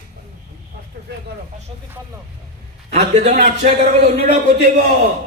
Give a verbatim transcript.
আজকে যখন আটশো এগারো বলে অন্যরাও কোথায়